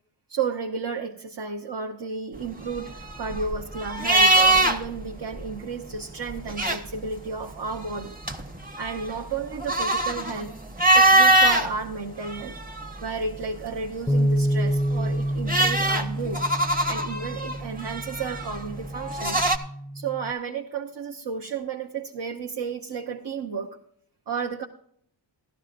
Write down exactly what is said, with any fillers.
So regular exercise or the improved cardiovascular health, or even we can increase the strength and flexibility of our body. And not only the physical health, it's good for our mental health, where it like uh, reducing the stress, or it improves our mood, and even it enhances our cognitive functions. So uh, when it comes to the social benefits, where we say it's like a teamwork or the